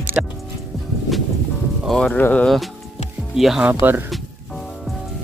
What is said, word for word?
और यहाँ पर